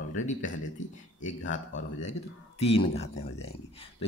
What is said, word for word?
Already पहले थी, एक घात और हो जाएगी तो तीन घातें हो जाएंगी। तो